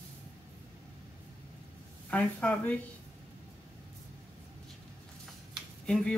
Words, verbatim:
einfarbig in Violett.